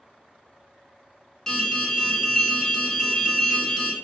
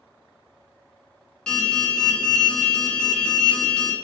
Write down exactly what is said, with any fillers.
(no speech)